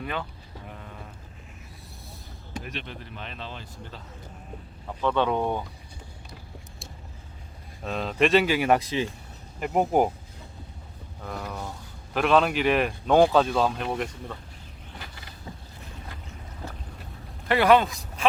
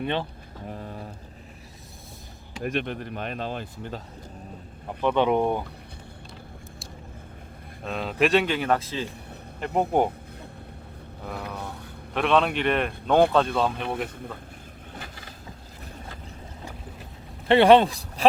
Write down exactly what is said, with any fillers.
어, 레저배들이 많이 나와 있습니다. 음, 앞바다로 어, 대전갱이 낚시 해보고 어, 들어가는 길에 농어까지도 한번 해보겠습니다. 형님 한번